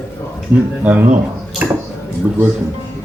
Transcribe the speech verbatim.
Mm, I don't know. Good question.